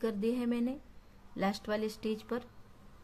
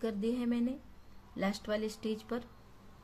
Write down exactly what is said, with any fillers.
कर दी है मैंने लास्ट वाले स्टेज पर।